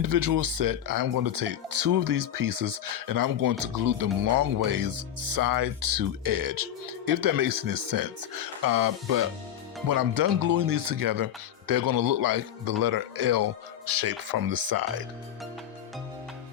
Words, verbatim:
individual set, I'm going to take two of these pieces and I'm going to glue them long ways, side to edge, if that makes any sense. Uh, but when I'm done gluing these together, they're going to look like the letter L shape from the side.